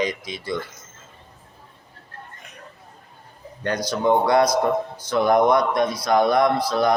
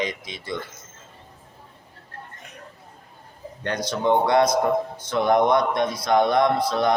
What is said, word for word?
tidur. Dan semoga sholawat dan salam selalu